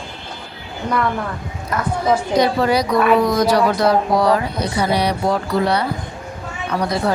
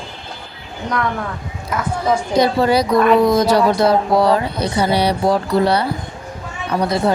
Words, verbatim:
না না কাজ করতে। এরপরে গরু জবর দেওয়ার পর এখানে বটগুলা আমাদের ঘরে